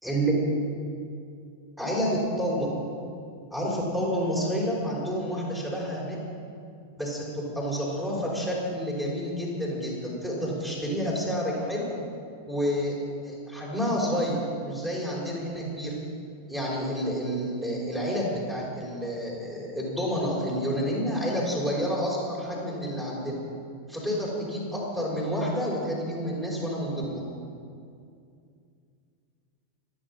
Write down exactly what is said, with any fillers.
علب الطاولة، عارف الطاولة المصرية عندهم واحدة شبهها هناك بس بتبقى مزخرفة بشكل جميل جدا جدا، تقدر تشتريها بسعر حلو وحجمها صغير مش زي عندنا هنا كبير. يعني العلب بتاعت الضمنة اليونانية علب صغيرة أصغر حجم من اللي عندنا، فتقدر تجيب أكتر من واحدة وتهدي بيهم الناس وأنا من ضمنهم.